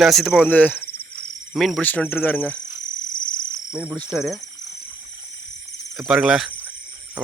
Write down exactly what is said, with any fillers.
நான் சித்தப்பா வந்து மீன் பிடிச்சிட்டு வந்துட்டுருக்காருங்க. மீன் பிடிச்சிட்டாரு பாருங்களேன்.